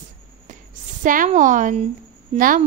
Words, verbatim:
Salmon number